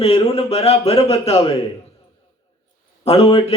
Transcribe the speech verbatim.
મેરુને બરાબર બતાવે. અણુ એટલે